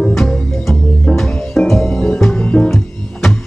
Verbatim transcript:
(no speech)